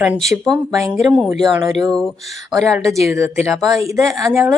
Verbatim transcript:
ഫ്രണ്ട്ഷിപ്പും ഭയങ്കര മൂല്യമാണ് ഒരു ഒരാളുടെ ജീവിതത്തിൽ. അപ്പോൾ ഇത് ഞങ്ങൾ